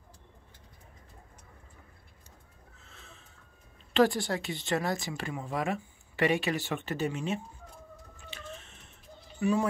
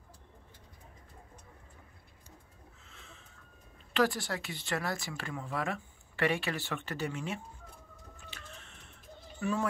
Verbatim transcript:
Toți achiziționați în primăvară, perechele sunt făcute de mine. Nu mă